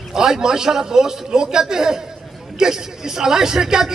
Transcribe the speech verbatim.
आज माशाल्लाह दोस्त लोग कहते हैं कि इस अलायंस ने क्या